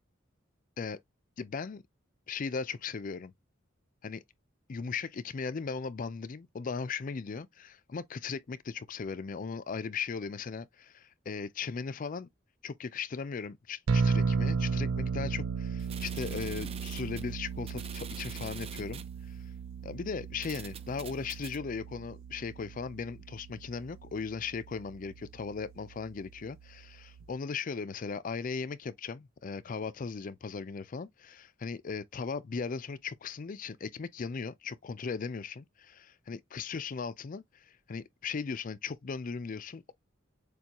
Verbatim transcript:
Ee, ya ben şeyi daha çok seviyorum. Hani yumuşak ekmeği alayım ben ona bandırayım. O daha hoşuma gidiyor. Ama kıtır ekmek de çok severim ya. Onun ayrı bir şey oluyor. Mesela e, çemeni falan çok yakıştıramıyorum çı- çıtır ekmeğe. Çıtır ekmek daha çok işte e, sürebilir çikolata fa- için falan yapıyorum. Ya bir de şey yani daha uğraştırıcı oluyor. Yok onu şeye koy falan. Benim tost makinem yok. O yüzden şeye koymam gerekiyor. Tavada yapmam falan gerekiyor. Onda da şey oluyor mesela aileye yemek yapacağım. E, kahvaltı hazırlayacağım pazar günleri falan. Hani e, tava bir yerden sonra çok ısındığı için ekmek yanıyor. Çok kontrol edemiyorsun. Hani kısıyorsun altını. Hani şey diyorsun hani çok döndürüm diyorsun.